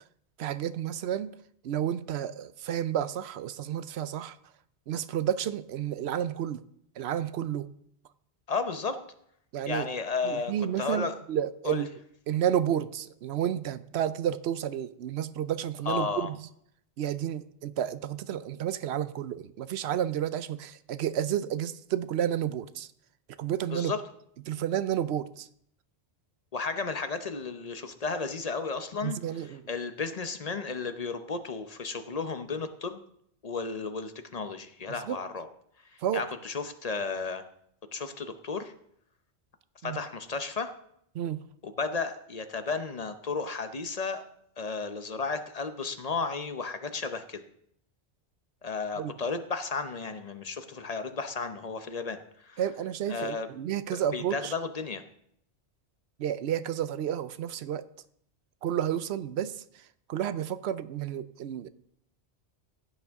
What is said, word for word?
في حاجات مثلا لو انت فاهم بقى صح واستثمرت فيها صح، ناس برودكشن ان العالم كله، العالم كله اه بالظبط. يعني يعني في آه في كنت مثلا هقول لك. ال قول ال لي. النانو بوردز، لو انت بتاع تقدر توصل للماس برودكشن في النانو بوردز، اه يا دين انت انت غطيت ال- انت ماسك العالم كله. مفيش عالم دلوقتي عايش من أج- اجهزه اجهزه الطب كلها نانو بوردز، الكمبيوتر نانو بوردز، بالظبط. التليفونات نانو بوردز. وحاجة من الحاجات اللي شفتها لذيذة قوي بس أصلا، يعني البيزنس مان اللي بيربطوا في شغلهم بين الطب وال... والتكنولوجي، يا لهوي على بالظبط. الرعب. يعني فهو كنت شفت آه، كنت شفت دكتور فتح مستشفى مم. وبدأ يتبنى طرق حديثة آه، لزراعة قلب صناعي وحاجات شبه كده. آه، كنت قريت بحث عنه، يعني مش شفته في الحقيقة، قريت بحث عنه، هو في اليابان. فاهم، انا شايف ان آه، ليها كذا ابروتش، بيدغدغوا الدنيا. ليها ليها كذا طريقه، وفي نفس الوقت كله هيوصل، بس كل واحد بيفكر من